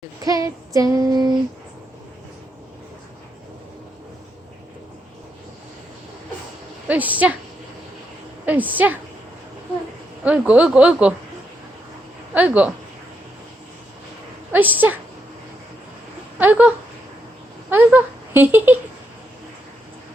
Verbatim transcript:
이렇게 으쌰 으쌰 어이구 어이구 어이구 어이구 으쌰 아이고 아이고